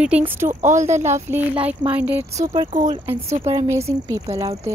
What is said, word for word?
Greetings to all the lovely, like-minded, super cool and super amazing people out there.